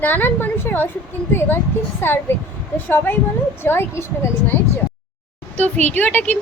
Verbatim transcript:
নানান মানুষের অসুখ কিন্তু এবার ঠিক সারবে। তো সবাই বলো জয় কৃষ্ণকালী মায়ের জয়। তো ভিডিওটা কিন্তু